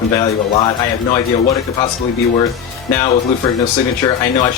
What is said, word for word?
value a lot. I have no idea what it could possibly be worth. Now with Lou Ferrigno's signature, I know I should